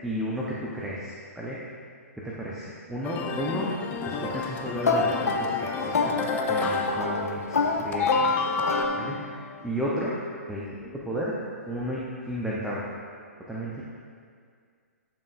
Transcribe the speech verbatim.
y uno que tú crees, ¿vale? ¿Qué te parece? Uno, uno, escoges un color de los que existen, ¿vale? Y otro, el poder, uno inventado, totalmente